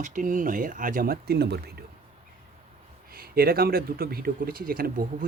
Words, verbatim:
সমষ্টি নির্ণয়ের আজ আমার তিন নম্বর ভিডিও। এর আগে আমরা দুটো ভিডিও করেছি যেখানে বহুভুজ